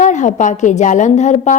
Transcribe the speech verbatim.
गढ़ पाके जालंधर पास।